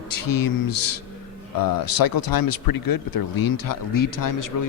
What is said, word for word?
team's uh, cycle time is pretty good, but their lead, t- lead time is really